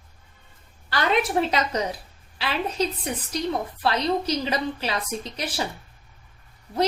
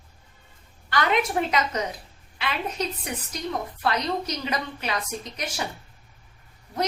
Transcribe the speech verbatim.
R H Bhetakar and his system of five kingdom classification